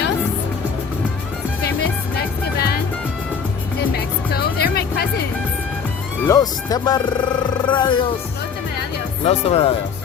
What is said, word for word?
Famous Mexican band in Mexico. They're my cousins. Los Temerarios. Los Temerarios. Los Temerarios.